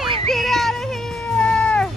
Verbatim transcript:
Get out of here!